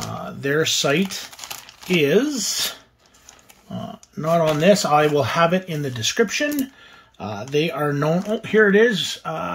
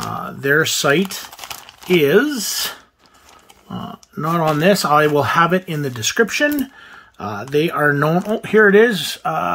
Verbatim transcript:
Uh, their site is uh, not on this. I will have it in the description. Uh, they are known. Oh, here it is. Uh,